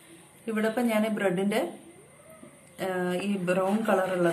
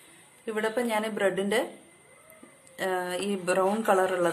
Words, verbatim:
ഇവിടെ ഇപ്പം ഞാൻ ബ്രെഡിന്റെ ഈ ബ്രൗൺ കളറുള്ള